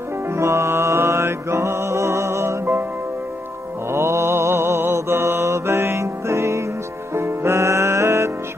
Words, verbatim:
my God. All the vain things that